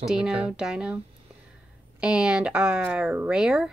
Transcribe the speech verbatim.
Dino, like Dino. And our rare